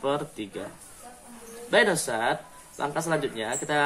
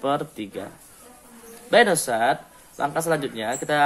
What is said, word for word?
per tiga. Baik, Ustaz, langkah selanjutnya kita